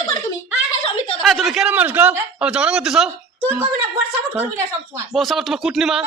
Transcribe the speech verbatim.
তুমি তুমি কেন মানুষ গো ঝগড়া করতেছো তুই কবি না বড় সাপোর্ট করবি না সব সময় বড় সাপোর্ট তোমার কুটনি মা